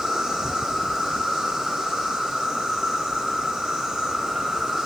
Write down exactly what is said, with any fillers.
(no speech)